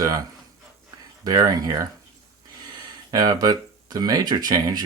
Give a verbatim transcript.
uh, bearing here. Uh, but the major change